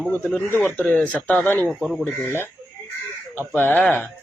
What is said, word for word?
சமூகத்திலிருந்து ஒருத்தர் செத்தாதான் நீங்கள் குரல் கொடுப்பீங்களே. அப்போ